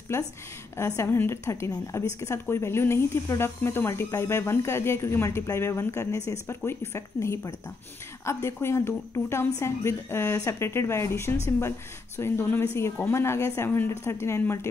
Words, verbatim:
Plus seven hundred thirty nine. अब इसके साथ कोई वैल्यू नहीं थी प्रोडक्ट में तो मल्टीप्लाई बाय वन कर दिया, क्योंकि मल्टीप्लाई बाय वन करने से इस पर कोई इफेक्ट नहीं पड़ता। अब देखो यहाँ दो टू टर्म्स हैं with separated by addition symbol, सो इन दोनों में से ये कॉमन आ गया, seven hundred thirty nine multi